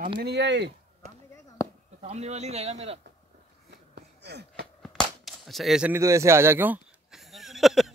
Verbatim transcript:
सामने नहीं गया ये, सामने गया सामने तो सामने वाली रहेगा मेरा। अच्छा ऐसे नहीं तो ऐसे आ जा क्यों?